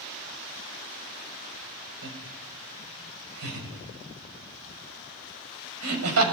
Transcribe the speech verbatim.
(no speech)